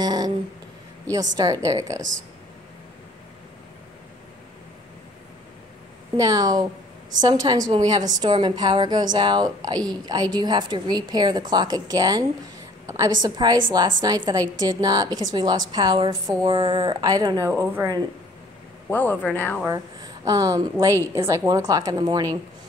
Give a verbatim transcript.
And you'll start, there it goes. Now, sometimes when we have a storm and power goes out, I, I do have to repair the clock again. I was surprised last night that I did not, because we lost power for, I don't know, over an, well over an hour. Um, late. It was like one o'clock in the morning.